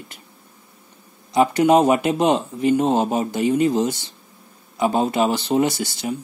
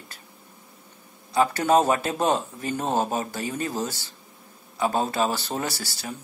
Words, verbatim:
Up to now, whatever we know about the universe, about our solar system,